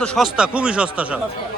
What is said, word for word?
সস্তা, খুবই সস্তা সব।